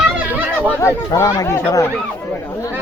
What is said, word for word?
Sarah lagi, Sarah.